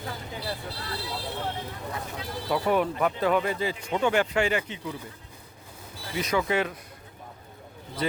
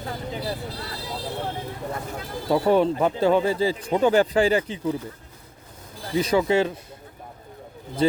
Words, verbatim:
তখন ভাবতে হবে যে ছোট ব্যবসায়ীরা কি করবে। কৃষকের